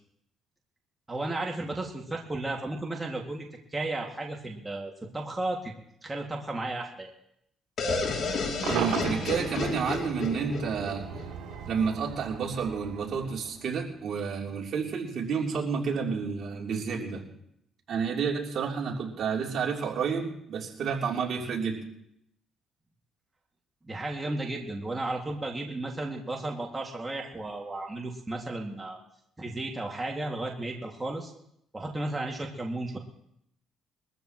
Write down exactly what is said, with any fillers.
او انا عارف البطاطس والفراخ كلها، فممكن مثلا لو تقول لي تكايه او حاجه في ال- في الطبخه ت- تخلي الطبخه معايا احلى يعني. التركاية كمان يا معلم ان انت لما تقطع البصل والبطاطس كده و- والفلفل تديهم صدمة كده بال- بالزبدة. يعني هي ديت الصراحة أنا كنت لسه عارفها قريب، بس طلع طعمها بيفرق جدا. دي حاجه جامده جدا. وانا على طول بجيب مثلا البصل بقطعه شرايح و- واعمله في مثلا آه، في زيت او حاجه لغايه ما يدبل خالص، واحط مثلا عليه شويه كمون،